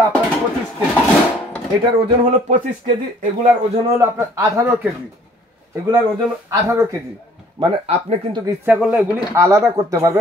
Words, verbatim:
আপনার পঁচিশ কেজি, এটার ওজন হলো পঁচিশ কেজি, এগুলার ওজন হলো আপনার আঠারো কেজি, এগুলার ওজন আঠারো কেজি। মানে আপনি কিন্তু ইচ্ছা করলে এগুলি আলাদা করতে পারবেন।